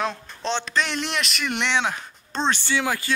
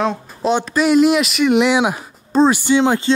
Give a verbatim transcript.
Ó, pelinha chilena por cima aqui.